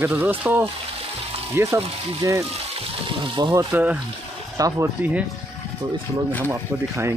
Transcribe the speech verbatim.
तो दोस्तों ये सब चीज़ें बहुत टफ होती हैं, तो इस व्लॉग में हम आपको दिखाएंगे।